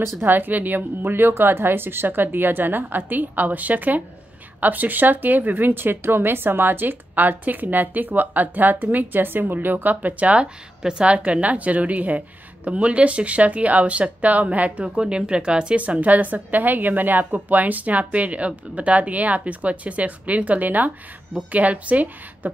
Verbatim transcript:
में सुधार के लिए नियम मूल्यों का आधारित शिक्षा का दिया जाना अति आवश्यक है। अब शिक्षा के विभिन्न क्षेत्रों में सामाजिक, आर्थिक, नैतिक व आध्यात्मिक जैसे मूल्यों का प्रचार प्रसार करना जरूरी है। तो मूल्य शिक्षा की आवश्यकता और महत्व को निम्न प्रकार से समझा जा सकता है। ये मैंने आपको पॉइंट्स यहाँ पे बता दिए हैं, आप इसको अच्छे से एक्सप्लेन कर लेना बुक के हेल्प से। तो